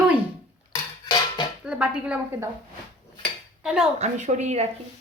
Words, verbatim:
ওই তাহলে বাটিগুলো আমাকে দাও। কেন? আমি সরিয়ে রাখি।